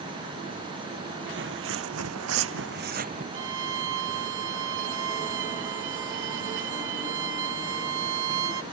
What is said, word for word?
(no speech)